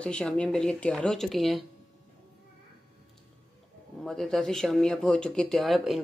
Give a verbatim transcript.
ਅਸੀਂ शामिया मेरे लिए तैयार हो चुकी हैं। मदद ऐसी शामिया हो चुकी तैयार।